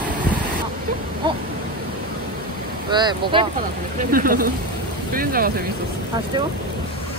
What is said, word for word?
어? 왜? 뭐가? 그래픽카드 나왔네. 그림자가 재밌었어. 다시 찍어?